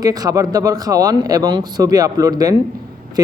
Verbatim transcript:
কে খাবার দাবার খাওয়ান এবং ছবি আপলোড দেন।